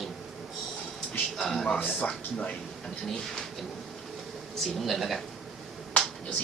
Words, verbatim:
มาสักหน่อยอันนี้เป็นสีน้ำเงินแล้วกัน